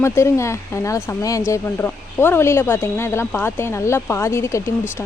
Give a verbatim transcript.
நம்ம தெருங்க, அதனால் செம்மையாக என்ஜாய் பண்ணுறோம். போகிற வழியில் பார்த்தீங்கன்னா இதெல்லாம் பார்த்தேன், நல்லா பாதி இது கட்டி முடிச்சிட்டாங்க.